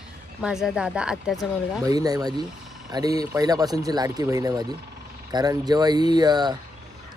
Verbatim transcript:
माझा दादा आत्याचा मुलगा, बहीण आहे माझी आणि पहिल्यापासूनची लाडकी बहीण आहे माझी. कारण जेव्हा ही